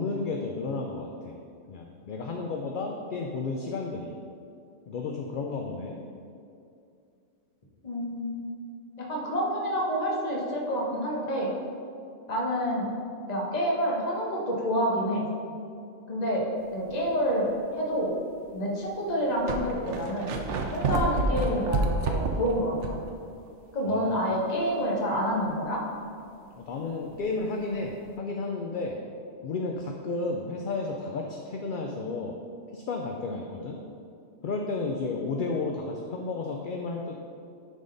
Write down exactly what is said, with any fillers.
보는 게 좀 늘어난 것 같아. 그냥 내가 하는 것보다 게임 보는 시간들이. 너도 좀 그런가 보네. 음, 약간 그런 편이라고 할 수 있을 것 같긴 한데, 나는 내가 게임을 하는 것도 좋아하긴 해. 근데 내가 게임을 해도 내 친구들이랑 하는 것보다는 혼자 하는 게임이 나는 더 좋은 것 같아. 그럼 너는 어, 아예 게임을 잘 안 하는 거야? 어, 나는 게임을 하긴 해. 하긴 하는데 우리는 가끔 회사에서 다 같이 퇴근해서 피시방 갈 때가 있거든. 그럴 때는 이제 오 대 오로 다 같이 편 먹어서 게임을 할 때